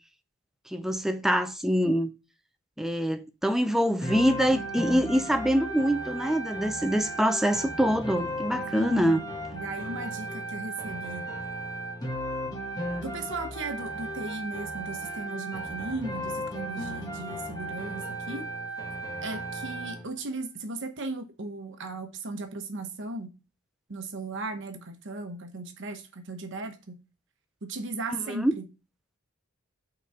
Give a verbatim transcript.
Que você tá, assim, eh, tão envolvida e e e sabendo muito, né, da desse desse processo todo. Que bacana. E aí uma dica que eu recebi do pessoal que é do do TI mesmo, dos sistemas de maquininha, dos sistemas de de segurança aqui, é que utilize se você tem o o a opção de aproximação no celular, né, do cartão, cartão de crédito, cartão de débito, utilizar Uhum. sempre.